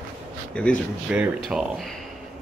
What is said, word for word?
Yeah, these are very tall.